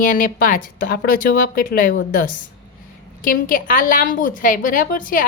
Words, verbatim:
અને પાંચ, તો આપણો જવાબ કેટલો આવ્યો? દસ. કેમ કે આ લાંબુ થાય, બરાબર છે.